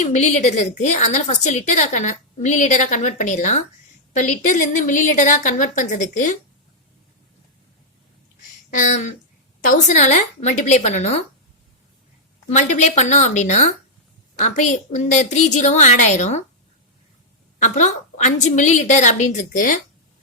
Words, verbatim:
Milli லிட்டர்ல இருக்கு, அதனால first லிட்டரா milli லிட்டரா convert பண்ணிடலாம். இப்ப லிட்டர்ல இருந்து மில்லி லிட்டரா கன்வெர்ட் பண்றதுக்கு தௌசண்டால மல்டிப்ளை பண்ணணும். மல்டிப்ளை பண்ணோம் அப்படின்னா அப்ப இந்த த்ரீ ஜீரோவும் ஆட் ஆயிரும். அப்புறம் அஞ்சு மில்லி லிட்டர் அப்படின்னு இருக்கு.